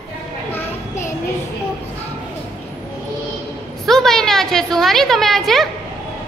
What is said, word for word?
શું બન્યા છે સુહાની તમે આજે?